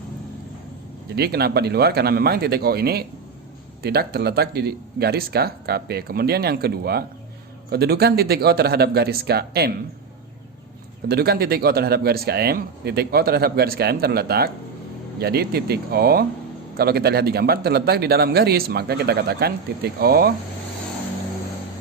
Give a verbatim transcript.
Jadi kenapa di luar? Karena memang titik O ini tidak terletak di garis K, K P. Kemudian yang kedua, kedudukan titik O terhadap garis K M. Kedudukan titik O terhadap garis K M, titik O terhadap garis K M terletak. Jadi titik O, kalau kita lihat di gambar, terletak di dalam garis. Maka kita katakan titik O